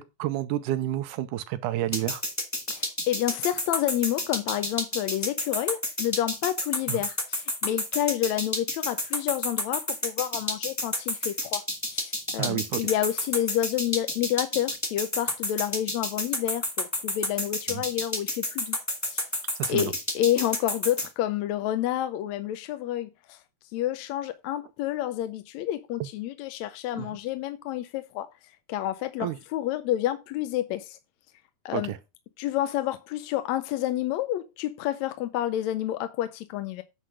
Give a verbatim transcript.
Comment d'autres animaux font pour se préparer à l'hiver? Eh bien, certains animaux, comme par exemple les écureuils, ne dorment pas tout l'hiver, mais ils cachent de la nourriture à plusieurs endroits pour pouvoir en manger quand il fait froid. Ah Euh, oui, OK. Il y a aussi les oiseaux mi- migrateurs qui, eux, partent de la région avant l'hiver pour trouver de la nourriture ailleurs où il fait plus doux. Ça, c'est malin. Et, et encore d'autres comme le renard ou même le chevreuil, qui eux changent un peu leurs habitudes et continuent de chercher à Mmh. manger même quand il fait froid, car en fait Ah leur oui, fourrure devient plus épaisse. Euh, OK. Tu veux en savoir plus sur un de ces animaux ou tu préfères qu'on parle des animaux aquatiques en hiver?